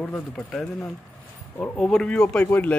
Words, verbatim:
और दा दुपट्टा है दे नाल और ओवरव्यू ਆਪਾਂ ਇੱਕ ਵਾਰ